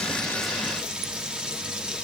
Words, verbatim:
(no speech)